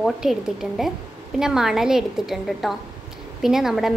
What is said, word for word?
ഓട്ട എടുത്തിട്ടുണ്ട്, പിന്നെ മണൽ എടുത്തിട്ടുണ്ട് കേട്ടോ. പിന്നെ നമ്മുടെ